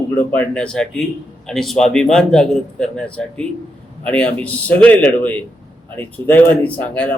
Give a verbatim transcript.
उघडं पाडण्यासाठी आणि स्वाभिमान जागृत करण्यासाठी आणि आम्ही सगळे लढवय आणि सुदैवाने सांगायला